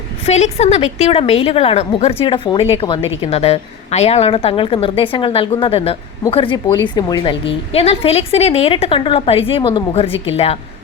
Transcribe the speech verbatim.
Felix എന്ന വ്യക്തിയുടെ മെയിലുകളാണ് മുഖർജിയുടെ ഫോണിലേക്ക് വന്നിരിക്കുന്നത്. അയാളാണ് തങ്ങൾക്ക് നിർദ്ദേശങ്ങൾ നൽകുന്നതെന്ന് മുഖർജി പോലീസിന് മൊഴി നൽകി. എന്നാൽ ഫെലിക്സിനെ നേരിട്ട് കണ്ടുള്ള പരിചയമൊന്നും മുഖർജിക്കില്ല.